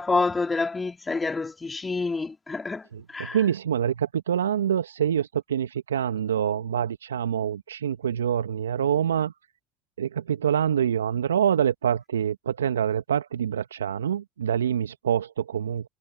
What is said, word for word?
foto della pizza, gli arrosticini. E quindi Simona, ricapitolando, se io sto pianificando, va, diciamo, cinque giorni a Roma, ricapitolando io andrò dalle parti, potrei andare dalle parti di Bracciano, da lì mi sposto comunque